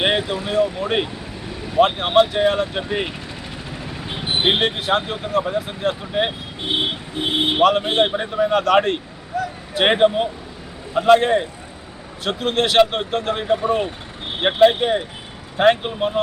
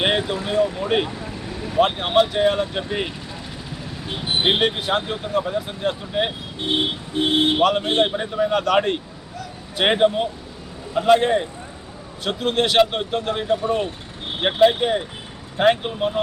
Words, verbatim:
ఏదైతే ఉన్నాయో మోడీ వాటిని అమలు చేయాలని చెప్పి ఢిల్లీకి శాంతియుతంగా ప్రదర్శన చేస్తుంటే వాళ్ళ మీద విపరీతమైన దాడి చేయటము, అట్లాగే శత్రు దేశాలతో యుద్ధం జరిగేటప్పుడు ఎట్లయితే ట్యాంకులు మనం